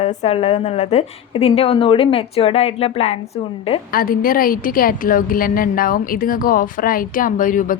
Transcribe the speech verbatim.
കളേഴ്സാണ് ഉള്ളത് എന്നുള്ളത്. ഇതിൻ്റെ ഒന്നുകൂടി മെച്ചുവേർഡ് ആയിട്ടുള്ള പ്ലാൻസും ഉണ്ട്. അതിൻ്റെ റേറ്റ് കാറ്റലോഗിൽ തന്നെ ഉണ്ടാവും. ഇത് നിങ്ങൾക്ക് ഓഫറായിട്ട് അമ്പത് രൂപ